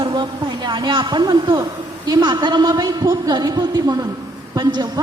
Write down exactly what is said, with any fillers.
सर्व पाहिले आणि आपण म्हणतो की माता रमाबाई खूप गरीब होती म्हणून, पण जेव्हा